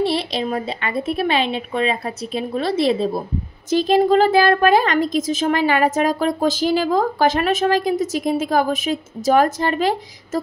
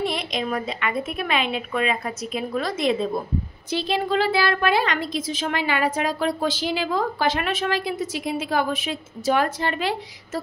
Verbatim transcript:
নিয়ে এর মধ্যে আগে থেকে ম্যারিনেট করে রাখা চিকেনগুলো দিয়ে দেব। চিকেনগুলো দেওয়ার পরে আমি কিছু সময় নাড়াচাড়া করে কষিয়ে নেব। কষানোর সময় কিন্তু চিকেন থেকে অবশ্যই জল ছাড়বে। তো